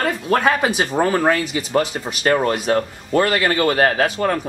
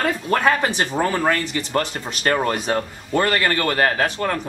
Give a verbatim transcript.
What if? What happens if Roman Reigns gets busted for steroids, though? Where are they going to go with that? That's what I'm